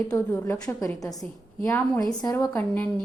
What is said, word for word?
तो दुर्लक्ष करीत असे. यामुळे सर्व कन्यांनी